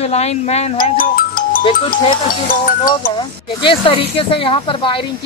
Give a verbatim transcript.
line man है जो बिल्कुल छह तहसील लोग हैं कि किस तरीके से यहाँ पर वायरिंग